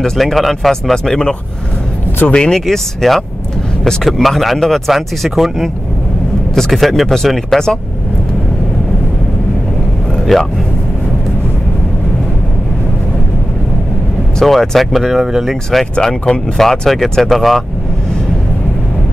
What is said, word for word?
das Lenkrad anfassen, was mir immer noch zu wenig ist. Ja? Das machen andere zwanzig Sekunden. Das gefällt mir persönlich besser. Ja. So, er zeigt mir dann immer wieder links, rechts an, kommt ein Fahrzeug et cetera.